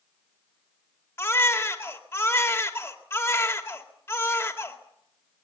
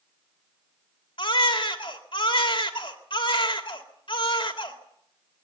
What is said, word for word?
(no speech)